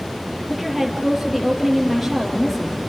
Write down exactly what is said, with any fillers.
Put your head close to the opening in my shell and listen.